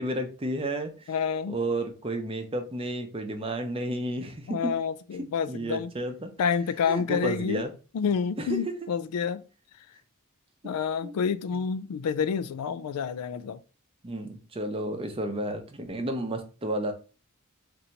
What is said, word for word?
भी रखती है। हाँ और कोई मेकअप नहीं, कोई डिमांड नहीं। हाँ, बस ये एकदम अच्छा था। टाइम पे काम वो फंस करेगी। गया। हम्म, फंस गया। हाँ, कोई तुम बेहतरीन सुनाओ, मजा आ जाए मतलब। हम्म चलो इस बार बेहतरीन एकदम मस्त वाला।